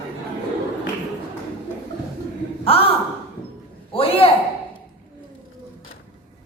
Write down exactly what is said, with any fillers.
हाँ वही है।